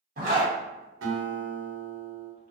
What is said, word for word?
(no speech)